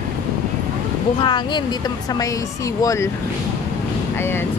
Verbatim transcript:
buhangin dito sa may seawall. Ayan.